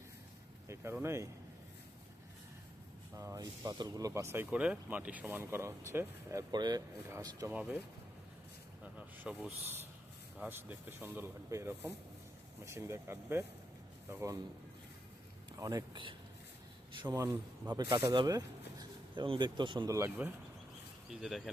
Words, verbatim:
এই কারণেই ইট পাথরগুলো বাছাই করে মাটি সমান করা হচ্ছে। এরপরে ঘাস জমাবে, সবুজ ঘাস দেখতে সুন্দর লাগবে, এরকম মেশিন দিয়ে কাটবে, তখন অনেক সমানভাবে কাটা যাবে এবং দেখতেও সুন্দর লাগবে। এই যে দেখেন